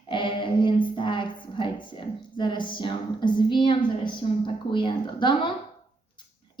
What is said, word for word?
E, więc tak, słuchajcie, zaraz się zwijam, zaraz się pakuję do domu